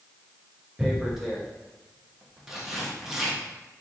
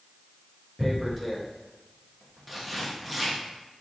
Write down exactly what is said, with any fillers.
Paper tear